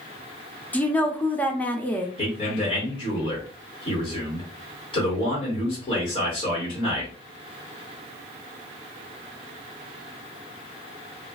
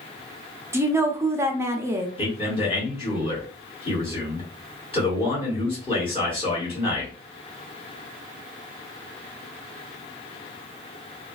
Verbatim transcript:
Do you know who that man is? Take them to any jeweler, he resumed, to the one in whose place I saw you tonight.